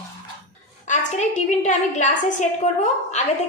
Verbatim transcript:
আজকের এই টিফিনটা আমি গ্লাসে সেট করব। আগে থেকে